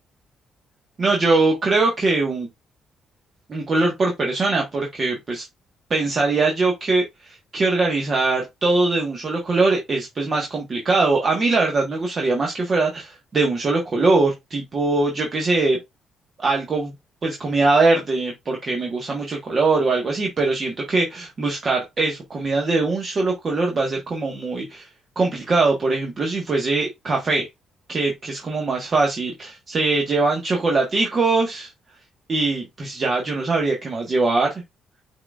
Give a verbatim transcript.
No, yo creo que un, un color por persona, porque pues pensaría yo que, que organizar todo de un solo color es pues más complicado. A mí la verdad me gustaría más que fuera de un solo color, tipo, yo qué sé, algo pues comida verde, porque me gusta mucho el color o algo así, pero siento que buscar eso, comida de un solo color va a ser como muy complicado. Por ejemplo, si fuese café, que, que es como más fácil, se llevan chocolaticos y pues ya yo no sabría qué más llevar.